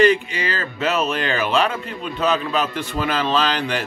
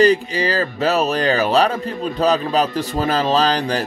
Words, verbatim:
Big Air Bel Air. A lot of people are talking about this one online that